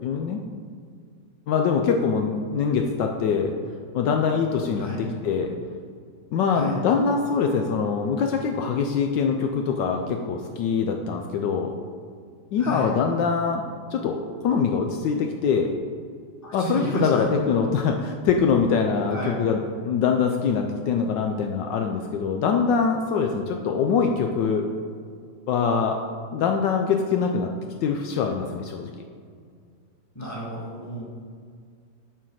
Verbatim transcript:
よねん？まあ、でも結構もう年月経って、ま、だんだんいい年になってきはい。て、まあ、だんだんそうですね、その、昔は結構激しい系の曲とか結構好きだったんすけど、今はい。はだんだんちょっと好みが落ち着いてきて、落ま、それこそだかち着いてきました？らテクノとテクノみたいなはい。曲が、ん、だんだん好きになってきてんのかなみたいなあるんですけど、だんだんそうですね、ちょっと重い曲は、だんだん受け付けなくなってきてる節はありますね、正直。なるほど。